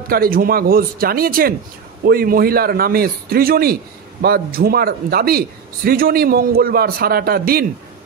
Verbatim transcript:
সাক্ষাৎকারে ঝুমা ঘোষ জানিয়েছেন ওই মহিলার নামে সৃজনী বা ঝুমার দাবি সৃজনী মঙ্গলবার সারাটা দিন